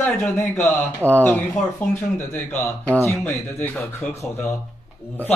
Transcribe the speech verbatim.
带着那个等一会儿丰盛的这个精美的这个可口的午饭。